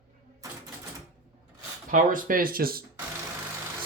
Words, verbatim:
Power space just